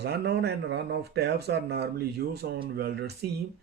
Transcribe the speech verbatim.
Run-on and run-off tabs are normally used on welded seam